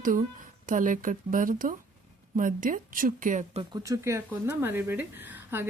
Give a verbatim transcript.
ತಲೆ ಕಟ್ ಬರೆದು ಮಧ್ಯೆ ಚುಕ್ಕೆ ಹಾಕಬೇಕು. ಚುಕ್ಕೆ ಹಾಕೋದನ್ನ ಮರಿಬೇಡಿ. ಹಾಗೆ